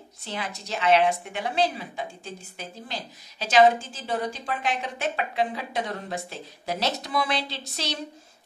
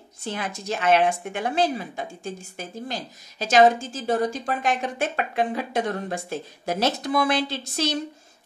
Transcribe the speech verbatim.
सिंहाची जी आयाळ असते त्याला मेन म्हणतात. इथे दिसते ती मेन. ह्याच्यावरती ती डोरोथी पण काय करते, पटकन घट्ट धरून बसते. The next moment it seem